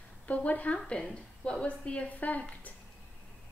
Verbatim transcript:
But what happened? What was the effect?